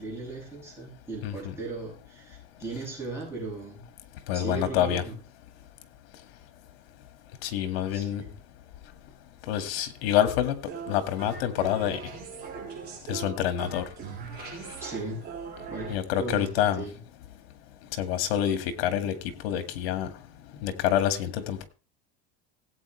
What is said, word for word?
Increíble la defensa. Y el uh-huh. portero tiene su edad, pero... Pues bueno, todavía. Sí, más bien... Pues igual fue la, la primera temporada de, de su entrenador. Sí. Yo creo que ahorita se va a solidificar el equipo de aquí a... de cara a la siguiente temporada.